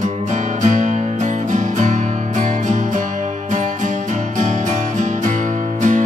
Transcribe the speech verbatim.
(no speech)